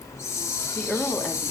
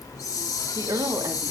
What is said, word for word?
The Earl, as